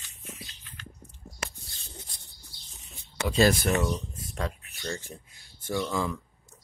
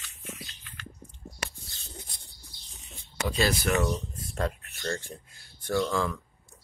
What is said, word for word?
Okay, so this is Patrick Erickson. So, um,